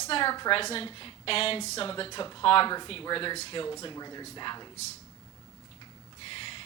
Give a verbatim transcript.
that are present and some of the topography, where there's hills and where there's valleys.